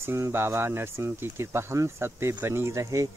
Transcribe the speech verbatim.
सिंह बाबा नरसिंह की कृपा हम सब पे बनी रहे।